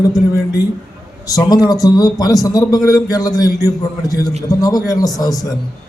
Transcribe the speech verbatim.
ത്തിന് വേണ്ടി ശ്രമം നടത്തുന്നത് പല സന്ദർഭങ്ങളിലും കേരളത്തിലെ എൽ ഡി എഫ് ഗവൺമെൻറ് ചെയ്തിട്ടുണ്ട്. അപ്പം നവകേരള സദസ്സ് തന്നെ